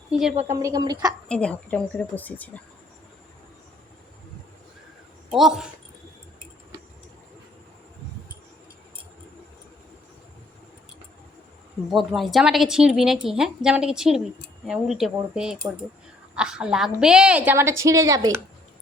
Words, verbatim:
নিজের পর কামড়ি কামড়ি খা। এই দেখো কিরম করে বসিয়েছিল। ও বদমাইশ, জামাটাকে ছিঁড়বি নাকি? হ্যাঁ জামাটাকে ছিঁড়বি, উল্টে পড়বে এ করবে। আহ লাগবে, জামাটা ছিঁড়ে যাবে।